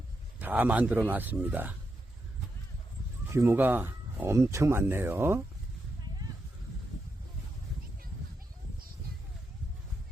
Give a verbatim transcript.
다 만들어 놨습니다. 규모가 엄청 많네요.